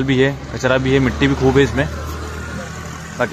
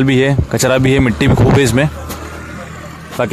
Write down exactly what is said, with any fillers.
भी है, कचरा भी है, मिट्टी भी खूब है इसमें।